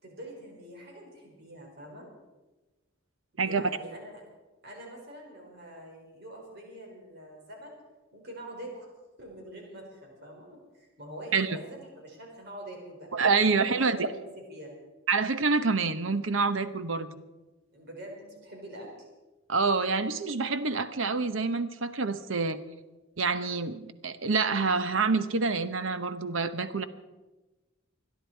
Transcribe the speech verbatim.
تفضلي ت هي حاجة بتحبيها فاهمة؟ عجبك؟ يعني أنا أنا مثلًا لو هيُقف بيّا الزمن ممكن أقعد آكل من غير ما أتخن فاهمة؟ ما هو واقف حلو. أساسًا فمش هاتخن هاقعد آكل بقى، ايوه أي حلوه حاجة دي. نِفْسي فيها. على فكره انا كمان ممكن اقعد اكل برضه. بجد أنتِ بتحبي الأكل؟ اه يعني بس مش بحب الاكل قوي زي ما انت فاكره، بس يعني لا ه- هعمل كده لان انا برضو ب- باكل.